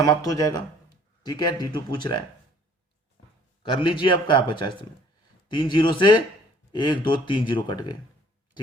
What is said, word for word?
समाप्त हो जाएगा। ठीक है, डी टू पूछ रहा है, कर लीजिए। अब क्या पचास में तीन जीरो से एक दो तीन जीरो कट गए।